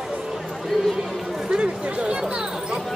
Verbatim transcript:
テレビ来てるじゃないですか。